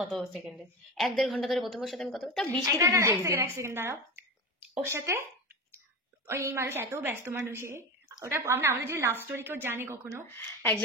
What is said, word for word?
কত সেকেন্ডে এক দেড় ঘন্টা ধরে প্রথমের সাথে আমি কথা তা বিশ মিনিট এক সেকেন্ড এক সেকেন্ড দাঁড়াও ওর সাথে ওই মানুষ এত ব্যস্ত মানুষে ওটা আমরা আমাদের যে লাভ স্টোরি কেউ জানে কখনো